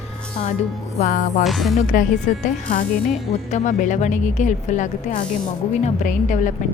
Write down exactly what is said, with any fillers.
ಅದು ವಾಯ್ಸನ್ನು ಗ್ರಹಿಸುತ್ತೆ, ಹಾಗೆಯೇ ಉತ್ತಮ ಬೆಳವಣಿಗೆಗೆ ಹೆಲ್ಪ್ಫುಲ್ ಆಗುತ್ತೆ. ಹಾಗೆ ಮಗುವಿನ ಬ್ರೈನ್ ಡೆವಲಪ್ಮೆಂಟ್